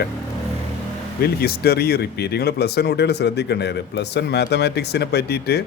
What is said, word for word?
Will history repeat. നിങ്ങൾ plus one കുട്ടികൾ ശ്രദ്ധിക്കേണ്ടത്, പ്ലസ് വൺ മാത്തമാറ്റിക്സിനെ പറ്റിയിട്ട്